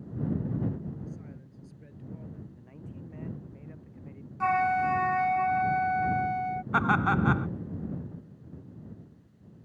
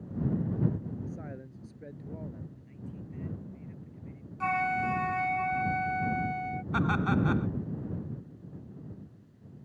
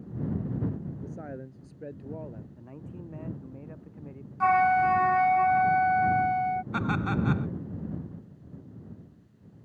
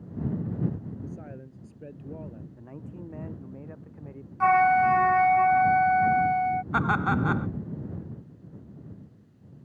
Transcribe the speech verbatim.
The silence spread to all them. The nineteen men who made up the committee...